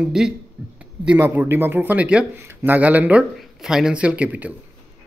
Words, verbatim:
দি ডিমাপুৰ ডিমাপুৰখন এতিয়া নাগালেণ্ডৰ financial capital